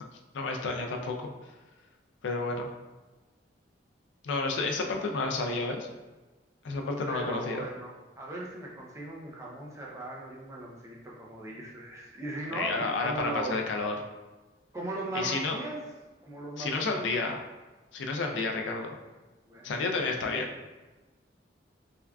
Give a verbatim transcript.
No me extraña tampoco, pero bueno. No, no sé, esa parte no la sabía, ¿ves? Esa parte no la Pero conocía. bueno, a ver si me consigo un jamón serrano y un meloncito, como dices. Y si no, Venga, ahora como para pasar el los, calor. como los Y si no, marroquíes, como los si no marroquíes. sandía. Si no sandía, Ricardo. Bueno, Sandía también está bien.